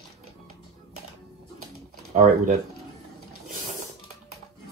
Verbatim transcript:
All right, we're done.